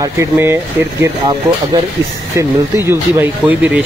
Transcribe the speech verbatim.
market में इर्द गिर्द आपको अगर इससे मिलती जुलती भाई कोई भी रेशम